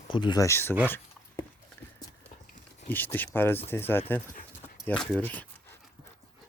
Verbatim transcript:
kuduz aşısı var. İç dış paraziti zaten yapıyoruz.